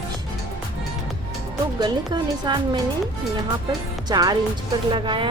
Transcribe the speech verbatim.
तो गले का निशान मैंने यहाँ पर चार इंच पर लगाया